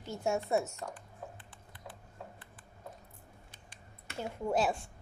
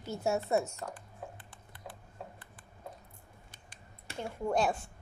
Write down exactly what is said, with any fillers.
比真是很爽。Who else?